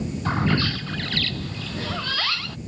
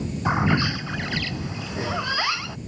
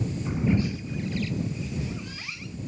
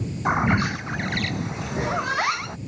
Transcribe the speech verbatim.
(no speech)